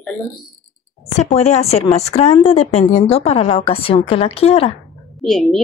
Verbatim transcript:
Se puede hacer más grande dependiendo para la ocasión que la quiera. Bien, mira.